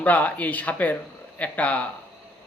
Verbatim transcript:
আমরা এই সাপের একটা